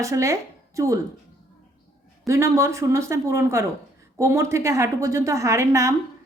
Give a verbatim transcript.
আসলে চুল। দুই নম্বর শূন্যস্থান পূরণ করো। কোমর থেকে হাঁটু পর্যন্ত হাড়ের নাম